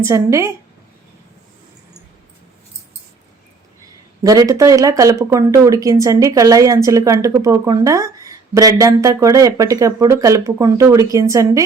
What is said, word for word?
అండి గరిటెతో ఇలా కలుపుకుంటూ ఉడికించండి. కళాయి అంచులకు అంటుకుపోకుండా బ్రెడ్ అంతా కూడా ఎప్పటికప్పుడు కలుపుకుంటూ ఉడికించండి.